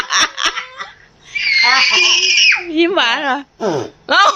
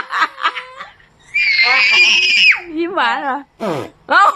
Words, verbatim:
ยิ้มหวานเหรอ